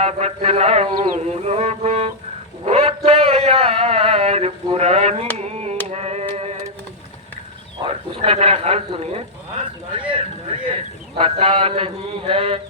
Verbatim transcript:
बतलाऊं लोगों वो तो यार पुरानी है। और उसका जरा हाल सुनिए। पता नहीं है